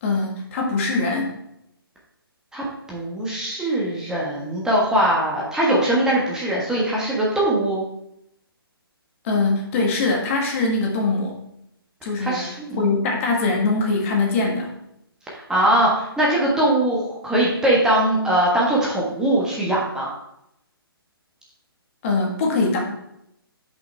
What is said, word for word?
呃，他不是人。它不是人的话，它有生命，但是不是人，所以它是个动物。呃，对，是的，它是那个动物，就是它是我们大大自然中可以看得见的。啊，那这个动物可以被当呃当做宠物去养吗？呃，不可以当。